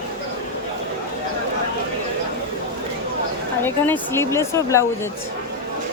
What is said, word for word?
আর এখানে স্লিভলেসও ব্লাউজ আছে।